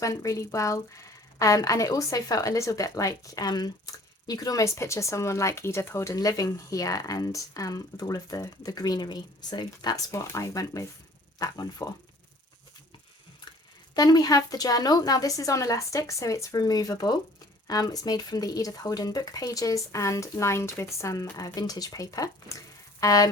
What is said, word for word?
went really well. Um, and it also felt a little bit like um, you could almost picture someone like Edith Holden living here, and um, with all of the, the greenery. So that's what I went with that one for. Then we have the journal. Now this is on elastic, so it's removable. Um, it's made from the Edith Holden book pages and lined with some uh, vintage paper. Um,